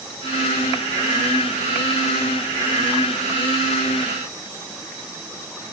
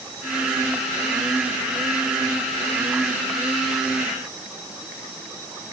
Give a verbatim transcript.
(no speech)